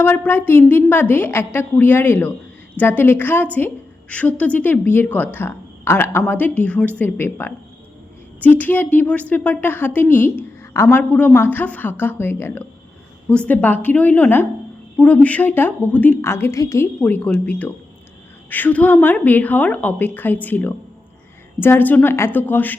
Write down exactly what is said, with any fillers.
আবার প্রায় তিন দিন বাদে একটা কুরিয়ার এলো, যাতে লেখা আছে সত্যজিতের বিয়ের কথা আর আমাদের ডিভোর্সের পেপার। চিঠি আর ডিভোর্স পেপারটা হাতে নিয়েই আমার পুরো মাথা ফাঁকা হয়ে গেল। বুঝতে বাকি রইল না পুরো বিষয়টা বহুদিন আগে থেকেই পরিকল্পিত, শুধু আমার বের হওয়ার অপেক্ষায় ছিল। যার জন্য এত কষ্ট